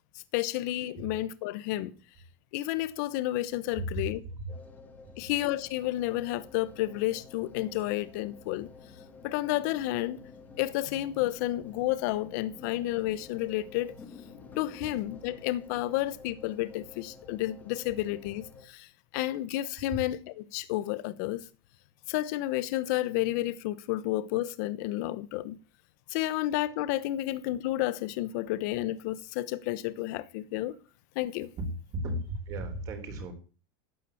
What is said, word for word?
specially meant for him. Even if those innovations are great, he or she will never have the privilege to enjoy it in full. But on the other hand, if the same person goes out and find innovation related to him that empowers people with defic- dis- disabilities and gives him an edge over others, such innovations are very, very fruitful to a person in long term. So yeah, on that note, I think we can conclude our session for today, and it was such a pleasure to have you here. Thank you. Yeah, thank you so much.